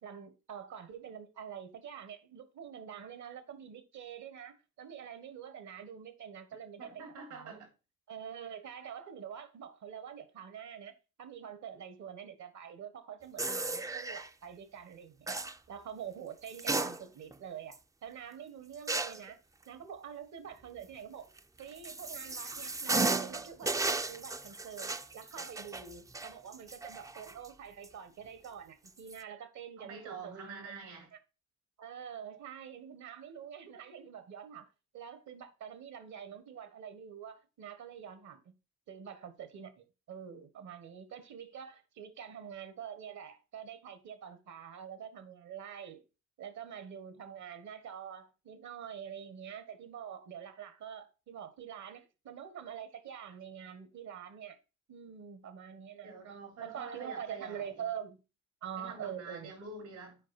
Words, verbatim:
ลำเออก่อนที่เป็นลำอะไรสักอย่างเนี่ยลูกทุ่งดังๆด้วยนะแล้วก็มีลิเกด้วยนะแล้วมีอะไรไม่รู้แต่นะดูไม่เป็นนะก็เลยไม่ได้ไปกับเขาเออใช่แต่ว่าสมมติว่าบอกเขาแล้วว่าเดี๋ยวคราวหน้านะถ้ามีคอนเสิร์ตอะไรชวนนะเดี๋ยวจะไปด้วยเพราะเขาจะเหมือนหมารถตู้อะไปด้วยกันอะไรอย่างเงี้ยแล้วเขาบอกโหเต้นกันสุดฤทธิ์เลยอ่ะแล้วน้ำไม่รู้เรื่องเลยนะน้ำก็บอกอ้าวแล้วซื้อบัตรคอนเสิร์ตที่ไหนก็บอกฟรีพวกงานวัดเนี่ยน้ำทุกคนซื้อบัตรคอนเสิร์ตแล้วเข้าไปดูเขาบอกว่ามันก็จะแบบโโอ้ใครไปก่อนก็ได้ก่อนอ่ะที่หน้าแล้วก็เต้นกันไม่จองข้างหน้าได้ไงเออใช่น้ำไม่รู้ไงนะยังแบบย้อนถามแล้วซื้อบัตรตอนนั้นมีลำไยมั้งที่วัดอะไรไม่รู้ว่าน้าก็เลยย้อนถามซื้อบัตรคอนเสิร์ตที่ไหนเออประมาณนี้ก็ชีวิตก็ชีวิตการทำงานก็เนี่ยแหละก็ได้คลายเครียดตอนเช้าแล้วก็ทำงานไล่แล้วก็มาดูทำงานหน้าจอนิดหน่อยอะไรอย่างเงี้ยแต่ที่บอกเดี๋ยวหลักๆก็ที่บอกที่ร้านเนี่ยมันต้องทำอะไรสักอย่างในงานที่ร้านเนี่ยอืมประมาณนี้นะเดี๋ยวรอค่แล้วตอนอยๆที่ขว่ายับจะทำอะไรยายเพิ่มอ๋อไปทำเอดออกเอนาอเลี้ยงลูกดีละ